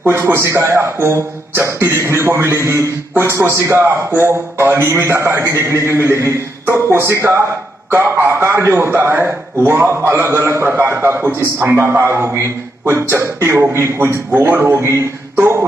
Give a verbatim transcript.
कुछ कोशिकाएं आपको चपटी देखने को मिलेगी, कुछ कोशिका आपको अनियमित आकार की देखने की मिलेगी। तो कोशिका का आकार जो होता है वह अलग अलग प्रकार का, कुछ स्तंभाकार होगी, कुछ चपटी होगी, कुछ गोल होगी। तो